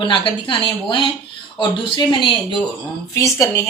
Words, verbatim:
बनाकर दिखाने हैं वो हैं, और दूसरे मैंने जो फ्रीज़ करने हैं